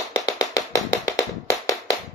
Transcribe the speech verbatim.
(no speech)